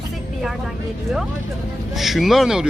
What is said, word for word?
Yüksek bir yerden geliyor. Şunlar ne oluyor?